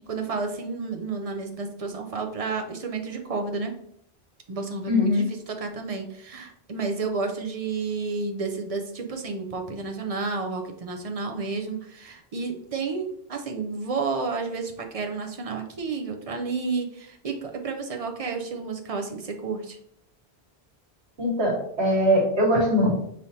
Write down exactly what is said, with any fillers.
Quando eu falo assim, no, na mesma situação, eu falo pra instrumento de corda, né? Bossa nova é muito Uhum. difícil tocar também. Mas eu gosto de desse, desse tipo assim, pop internacional, rock internacional mesmo. E tem, assim, vou às vezes paquero um nacional aqui, outro ali. E co- pra você, qual que é o estilo musical assim que você curte? Então, é, eu gosto muito.